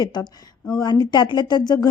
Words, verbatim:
येतात आणि त्यातल्या त्यात जर